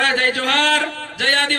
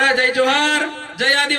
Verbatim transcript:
જય જોહાર, જય આદિવાસી।